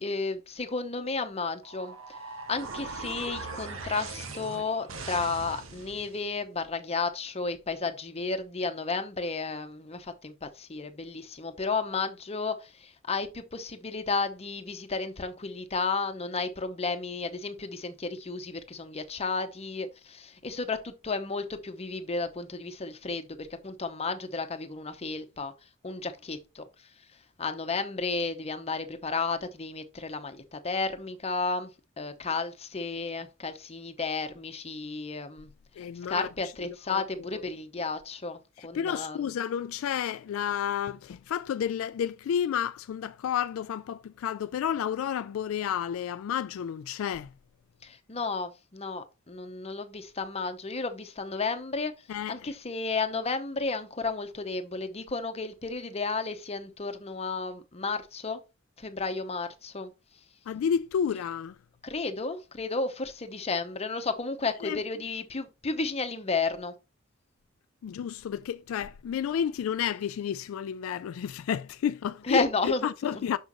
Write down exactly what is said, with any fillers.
Eh, secondo me a maggio, anche se il contrasto tra neve, barra ghiaccio e paesaggi verdi a novembre eh, mi ha fatto impazzire, bellissimo, però a maggio hai più possibilità di visitare in tranquillità, non hai problemi, ad esempio, di sentieri chiusi perché sono ghiacciati e soprattutto è molto più vivibile dal punto di vista del freddo, perché appunto a maggio te la cavi con una felpa, un giacchetto. A novembre devi andare preparata, ti devi mettere la maglietta termica, eh, calze, calzini termici, ehm, Eh, scarpe immagino. attrezzate pure per il ghiaccio. Con, Però eh, scusa, non c'è la... il fatto del, del clima, sono d'accordo, fa un po' più caldo, però l'aurora boreale a maggio non c'è. No, no, non, non l'ho vista a maggio, io l'ho vista a novembre, Eh, anche se a novembre è ancora molto debole. Dicono che il periodo ideale sia intorno a marzo, febbraio-marzo. addirittura. Credo, credo, o forse dicembre, non lo so, comunque ecco i Eh, periodi più, più vicini all'inverno. Giusto, perché cioè meno venti non è vicinissimo all'inverno, in effetti, no? Eh no,